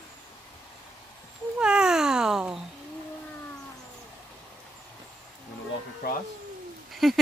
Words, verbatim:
Wow. You want to walk across?